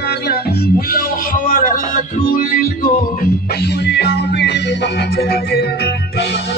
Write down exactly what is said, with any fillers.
ولو حاول قال لك هو اللي لقوه يا حبيبي محتاج